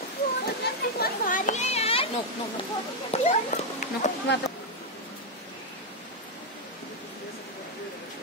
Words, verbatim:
no no no no